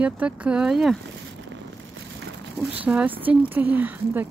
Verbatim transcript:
Я такая ушастенькая.